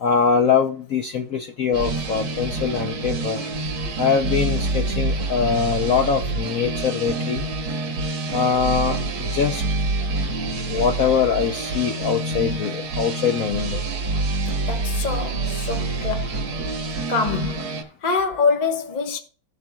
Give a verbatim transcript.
Uh, love the simplicity of uh, pencil and paper. I have been sketching a lot of nature lately. Uh, just whatever I see outside outside my window. That's so so cla- calming. I have always wished